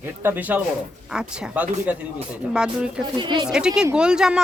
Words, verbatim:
হেডটা বিশাল বড়। আচ্ছা বাদুরিকা three piece. এটা বাদুরিকা থ্রি পিস। এটা কি গোল জামা